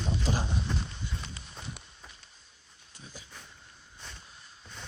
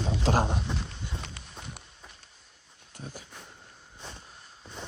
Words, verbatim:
Od rana. Tak.